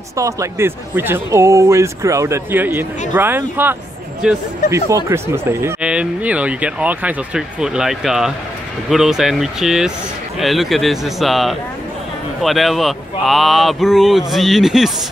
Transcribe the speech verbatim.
Stores like this, which is always crowded here in Bryant Park just before Christmas Day. And you know, you get all kinds of street food like uh, the good old sandwiches. And look at this, it's uh, whatever, abruzinis.